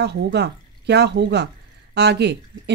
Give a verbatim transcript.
होगा, क्या होगा आगे।